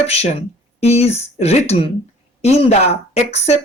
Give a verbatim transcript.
exception is written in the exception